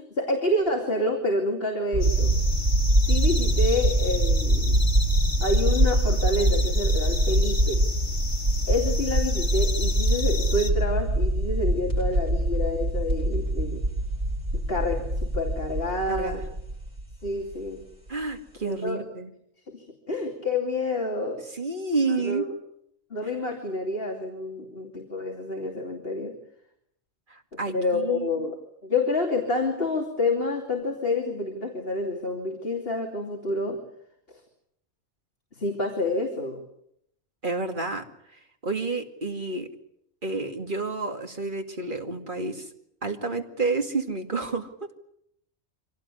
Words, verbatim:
O sea, he querido hacerlo, pero nunca lo he hecho. Sí visité, eh, hay una fortaleza que es el Real Felipe. Esa sí la visité y sí se, tú entrabas y sí se sentía toda la vibra esa de, de, de carga, super cargada. Sí, sí. ¡Qué horrible! ¡Qué miedo! Sí. No, no, no me imaginaría hacer un, un tipo de esos en el cementerio. Aquí. Pero yo creo que tantos temas, tantas series y películas que salen de zombies, quién sabe con futuro sí pase eso. Es verdad. Oye, y eh, yo soy de Chile, un país altamente sísmico.